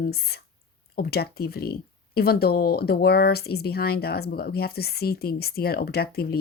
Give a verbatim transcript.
things objectively. Even though the worst is behind us, but we have to see things still objectively.